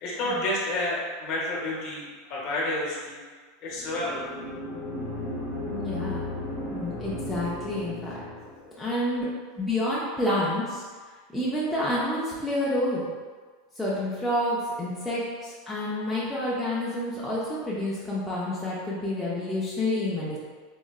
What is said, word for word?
It's not just a meant for beauty or biodiversity, it's survival. Yeah, mm, exactly, in fact. And beyond plants, even the animals play a role. Certain frogs, insects, and microorganisms also produce compounds that could be revolutionary in medicine.